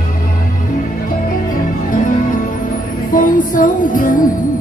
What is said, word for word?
放手人